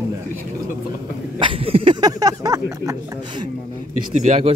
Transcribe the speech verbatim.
İşte bir